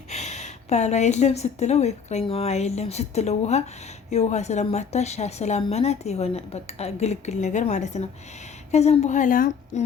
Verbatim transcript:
ባሏ የለም ስትለው ወይ ፍቅረኛዋ የለም ስትለው ውሃ የውሃ ስለማታሻ ስላመናት የሆነ በቃ ግልግል ነገር ማለት ነው። ከዛም በኋላ